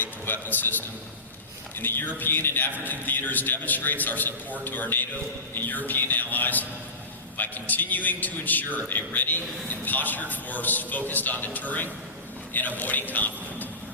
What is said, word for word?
the weapon system. In the European and African theaters demonstrates our support to our NATO and European allies by continuing to ensure a ready and postured force focused on deterring and avoiding conflict.